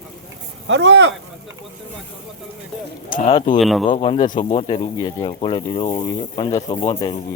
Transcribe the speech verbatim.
હા તું એનો ભાવ પંદરસો બોતેર રૂપિયા છે. ક્વોલિટી જોવી છે પંદરસો બોતેર રૂપિયા.